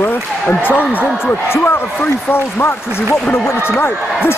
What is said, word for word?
and challenged into a two out of three falls match, which is what we're going to witness tonight. This